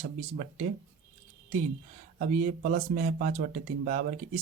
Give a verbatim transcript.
छब्बीस बट्टे तीन। अब ये प्लस में है पाँच बट्टे तीन बराबर की इस